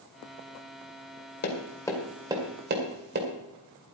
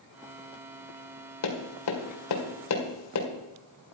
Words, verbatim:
(no speech)